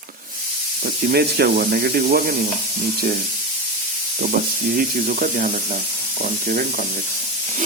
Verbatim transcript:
तो इमेज क्या हुआ, नेगेटिव हुआ कि नहीं हुआ, नीचे है। तो बस यही चीजों का ध्यान रखना, कॉन्केव एंड कॉन्वेक्स।